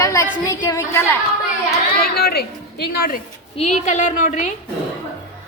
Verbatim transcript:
Lakshmi chemical. ಈಗ ನೋಡ್ರಿ ಈಗ ನೋಡ್ರಿ ಈ ಕಲರ್ ನೋಡ್ರಿ